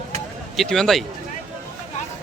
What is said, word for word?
कितव्यांदा आहे?